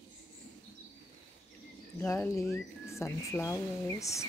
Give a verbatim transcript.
garlic, sunflowers,